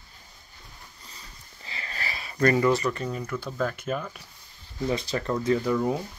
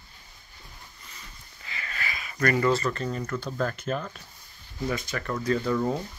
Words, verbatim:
Windows looking into the backyard. Let's check out the other room.